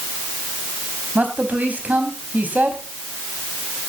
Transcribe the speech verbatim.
Must the police come? He said.